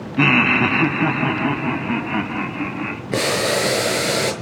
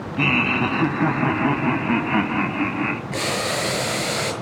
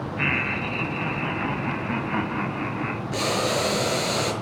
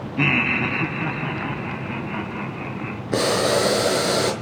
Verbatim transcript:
(no speech)